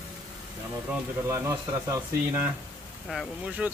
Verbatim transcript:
Siamo pronti per la nostra salsina. Eh, come